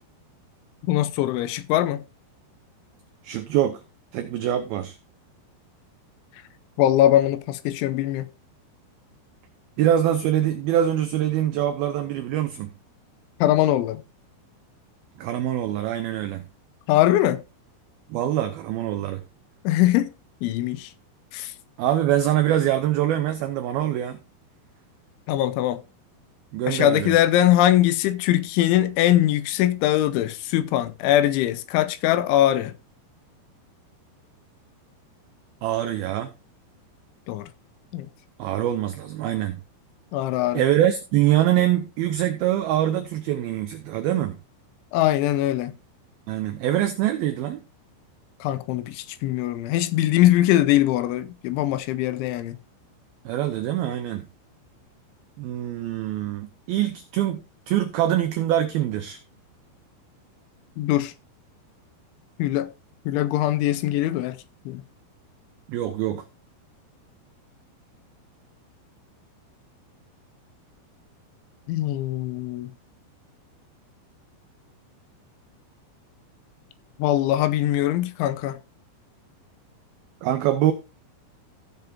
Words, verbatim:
Bu nasıl soru be? Şık var mı? Şık yok. Tek bir cevap var. Vallahi ben bunu pas geçiyorum bilmiyorum. Birazdan söyledi, biraz önce söylediğin cevaplardan biri biliyor musun? Karamanoğulları. Karamanoğulları aynen öyle. Harbi mi? Vallahi Karamanoğulları. İyiymiş. Abi ben sana biraz yardımcı oluyorum ya. Sen de bana ol ya. Tamam tamam. Gönder hadi. Aşağıdakilerden hangisi Türkiye'nin en yüksek dağıdır? Süphan, Erciyes, Kaçkar, Ağrı. Ağrı ya. Doğru. Evet. Ağrı olması lazım aynen. Ağrı Ağrı. Everest dünyanın en yüksek dağı. Ağrı da Türkiye'nin en yüksek dağı değil mi? Aynen öyle. Aynen. Everest neredeydi lan? Kanka onu hiç, hiç bilmiyorum ya. Hiç bildiğimiz bir ülkede değil bu arada. Bambaşka bir yerde yani. Herhalde değil mi? Aynen. Hmm. İlk tüm Türk kadın hükümdar kimdir? Dur. Hüla, Hüla Guhan diyesim geliyor da erkek. Yok yok. Hmm. Vallahi bilmiyorum ki kanka. Kanka bu